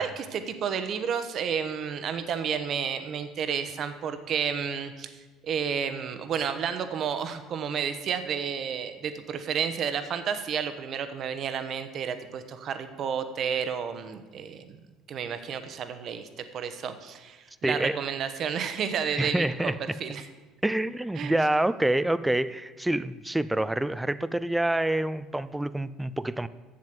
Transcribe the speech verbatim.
Es que este tipo de libros em, a mí también me, me interesan porque, em, em, bueno, hablando como, como me decías de, de tu preferencia de la fantasía, lo primero que me venía a la mente era tipo estos Harry Potter o mm, em, que me imagino que ya los leíste, por eso Sí, la eh, recomendación era de David Copperfield. Ya, ok, ok. Sí, sí, pero Harry, Harry Potter ya es un, para un público un, un poquito